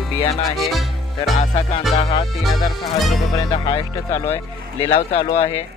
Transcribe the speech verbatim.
बियाणं आहे। तर असा कांदा हा तीन हजार सहाशे रुपयेपर्यंत हायेस्ट चालू आहे, लिलाव चालू आहे।